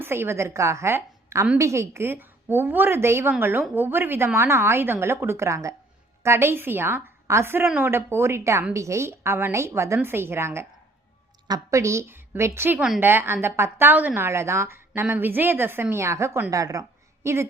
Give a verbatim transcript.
செய்வதற்காக அம்பிகைக்கு ஒவ்வொரு தெய்வங்களும் ஒவ்வொரு விதமான ஆயுதங்களை கொடுக்குறாங்க. கடைசியாக அசுரனோட போரிட்ட அம்பிகை அவனை வதம் செய்கிறாங்க. அப்படி வெற்றி கொண்ட அந்த பத்தாவது நாளை தான் நம்ம விஜயதசமியாக கொண்டாடுறோம். இது